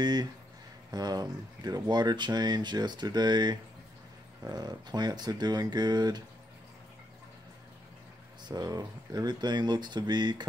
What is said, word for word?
Um, did a water change yesterday. Uh, plants are doing good. So everything looks to be